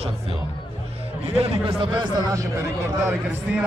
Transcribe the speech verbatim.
L'idea di questa festa nasce per ricordare Cristina